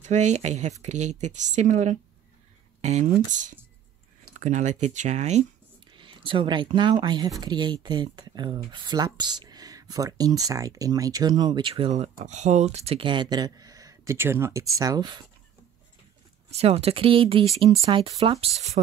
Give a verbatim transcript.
way I have created similar, and I'm gonna let it dry. So right now I have created uh, flaps for inside in my journal, which will hold together the journal itself. So to create these inside flaps for